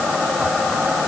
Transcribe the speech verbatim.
(no speech)